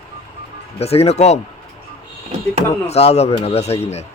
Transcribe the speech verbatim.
বেচা কিনা কম, কাজ হবে না বেচা কিনে।